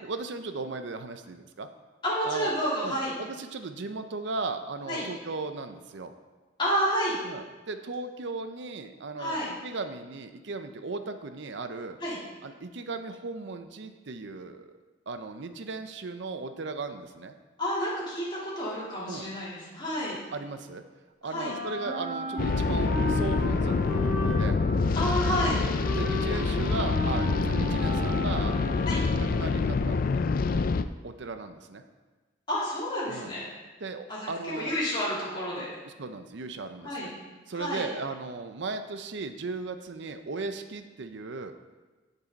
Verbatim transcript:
私もちょっと思い出話していいですか？あ、もちろんどうぞ、あの、うん、はい。私ちょっと地元が、あの、東はい。京なんですよ。ああ、はい。うん。で、東京に、あの、はい。池上に池上って大田区にある、はい。あの、池上本門寺っていう、あの、日蓮宗のお寺があるんですね。ああ、なんか聞いたことあるかもうん。しれないですね。はい。あります？あの、はい。それが、あの、ちょっと一番奥に総本山っていうところで、ああ、はい。で、日蓮宗が、あ、に日蓮さんが、あの、はい。お亡くなりになったお寺なんですね。あ、そうなんでうん。すね。で、あ、じゃ、あ結構由の緒あるところで。そうなんです。由緒あるんですね。はい。それで、はい。あの、毎年じゅうがつにお会敷っていう